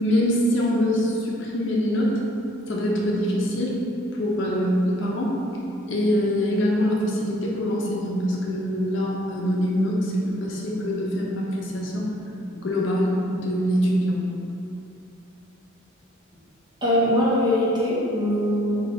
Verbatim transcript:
Même si on veut supprimer les notes, ça va être difficile pour euh, les parents. Et euh, il y a également la facilité pour l'enseignant parce que là, euh, donner une note, c'est plus facile que de faire une appréciation globale de l'étudiant. Euh, moi, la vérité,